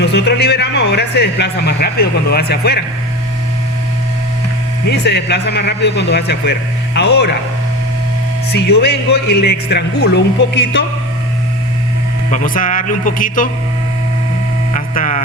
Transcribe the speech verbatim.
nosotros liberamos, ahora se desplaza más rápido cuando va hacia afuera. Miren, se desplaza más rápido cuando va hacia afuera. Ahora, si yo vengo y le estrangulo un poquito, vamos a darle un poquito hasta